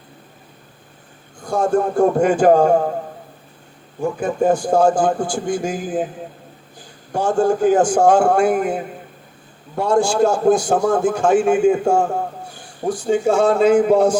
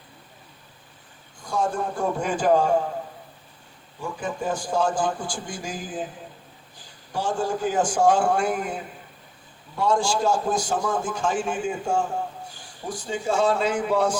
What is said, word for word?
खादिम को भेजा, वो कहते हैं उस्ताद जी कुछ भी नहीं है, बादल के आसार नहीं है, बारिश का कोई समा दिखाई नहीं देता। उसने कहा नहीं बस